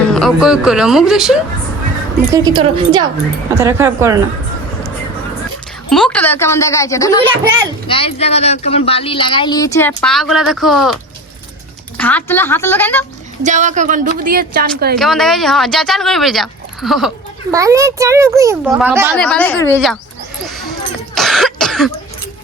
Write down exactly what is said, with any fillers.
ও কই করো মুখ দেখছেন মুখের কি তোর যাও মাথাটা খারাপ করো না মুখটা দেখো কেমন দেখাইছে গাইস দেখো দেখো কেমন বালি লাগাই লিয়েছে পা গুলা দেখো হাত তোলা হাত তোলা কেন যাও এখন ডুব দিয়ে চান করে কেমন দেখাইছে হ্যাঁ যা চান করে বেরিয়ে যাও বানে চান করব বানে বানে করে যাও